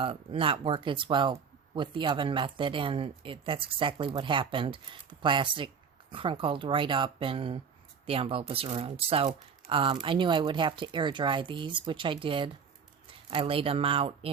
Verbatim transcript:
uh, not work as well with the oven method, and it, that's exactly what happened. The plastic crinkled right up and the envelope was ruined. So um, I knew I would have to air dry these, which I did. I laid them out in